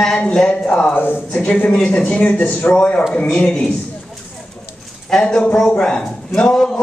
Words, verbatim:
And let uh, security communities continue to destroy our communities. End the program. No